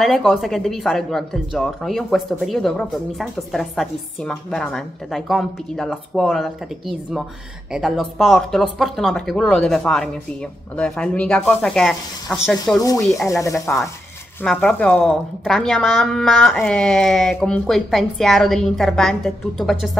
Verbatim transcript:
le cose che devi fare durante il giorno. Io in questo periodo proprio mi sento stressatissima, veramente, dai compiti, dalla scuola, dal catechismo, eh, dallo sport. Lo sport no, perché quello lo deve fare mio figlio, lo deve fare, l'unica cosa che ha scelto lui e la deve fare. Ma proprio tra mia mamma e comunque il pensiero dell'intervento e tutto, poi c'è stato